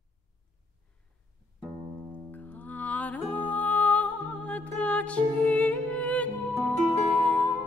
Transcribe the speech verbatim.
Carata